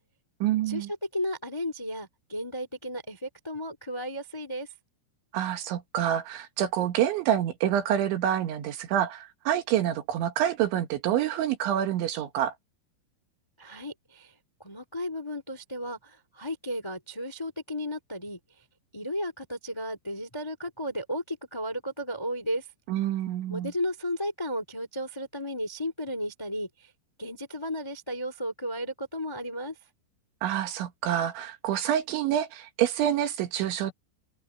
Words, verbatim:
うん。抽象的なアレンジや現代的なエフェクトも加えやすいです。ああ、そっか。じゃあ、こう、現代に描かれる場合なんですが、背景など細かい部分ってどういうふうに変わるんでしょうか？はい。細かい部分としては、背景が抽象的になったり、色や形がデジタル加工で大きく変わることが多いです。うーん。モデルの存在感を強調するためにシンプルにしたり、現実離れした要素を加えることもあります。ああ、そっか。こう、最近ね、エスエヌエス で抽象